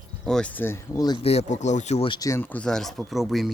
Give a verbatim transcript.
Ось цей вулик, де я поклав цю вощинку. Зараз спробуємо